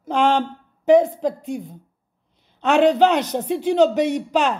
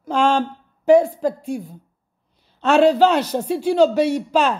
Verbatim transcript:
ma perspective. En revanche, si tu n'obéis pas